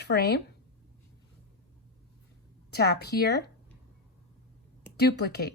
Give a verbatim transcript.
frame, tap here, duplicate.